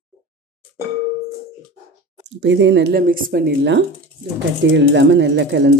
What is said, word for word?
இப்போ இதையும் நல்லா மிக்ஸ் பண்ணிடலாம். கட்டிகள் இல்லாமல் நல்லா கலந்து